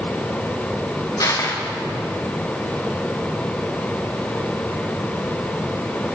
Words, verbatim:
(no speech)